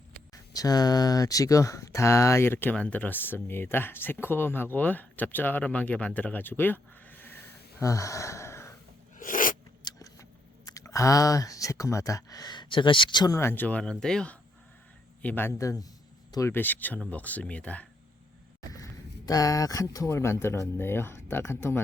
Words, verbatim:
자, 지금 다 이렇게 만들었습니다. 새콤하고 짭짤하게 만들어 가지고요. 아, 아 새콤하다. 제가 식초는 안 좋아하는데요, 이 만든 돌배 식초는 먹습니다. 딱 한 통을 만들었네요. 딱 한 통